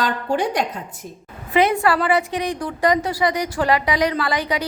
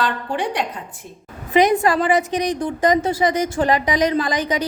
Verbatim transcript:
Serve করে দেখাচ্ছি। Friends, আমার আজকের এই দুর্দান্ত স্বাদের ছোলার ডালের মালাইকারি